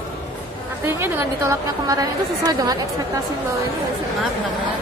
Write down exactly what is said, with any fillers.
Artinya dengan ditolaknya kemarin itu sesuai dengan ekspektasi Mbak Weni nggak sih? Nah, benar-benar